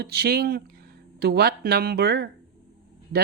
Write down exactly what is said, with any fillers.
Ching, to what number